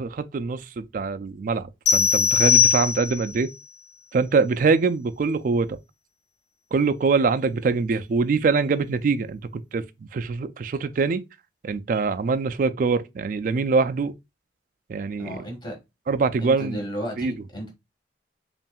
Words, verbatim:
خط النص بتاع الملعب، فانت متخيل الدفاع متقدم قد ايه. فانت بتهاجم بكل قوتك، كل القوة اللي عندك بتهاجم بيها، ودي فعلا جابت نتيجة. انت كنت في الشوط في الشوط الثاني، انت عملنا شوية كور، يعني لامين لوحده اه يعني انت اربع انت تجوان دلوقتي بايده. انت